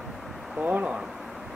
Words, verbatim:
ഫോണാണ്.